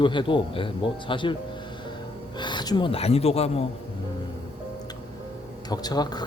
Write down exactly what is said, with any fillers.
해도 뭐 사실 아주 뭐 난이도가 뭐 음, 격차가 크